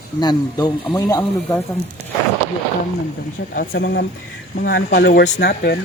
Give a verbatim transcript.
nandong. Amoy na ang lugar kang kang nandong. Shout out sa mga mga followers natin.